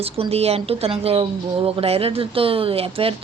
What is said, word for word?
చేసుకుంది అంటూ తనకు ఒక డైరెక్టర్తో అఫైర్